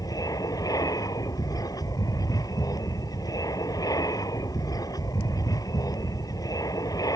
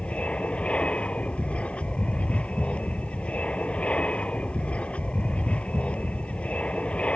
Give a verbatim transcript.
(no speech)